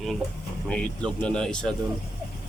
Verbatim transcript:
Yun, may itlog na na isa doon.